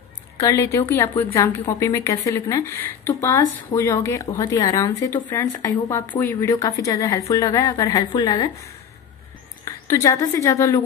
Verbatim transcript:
कर लेते हो कि आपको एग्जाम की कॉपी में कैसे लिखना है, तो पास हो जाओगे बहुत ही आराम से। तो फ्रेंड्स, आई होप आपको ये वीडियो काफी ज्यादा हेल्पफुल लगा है। अगर हेल्पफुल लगा है तो ज्यादा से ज्यादा लोगों